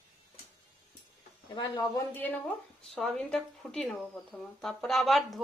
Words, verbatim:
এবার লবণ দিয়ে নেবো, সয়াবিনটা ফুটিয়ে নেবো প্রথমে, তারপরে আবার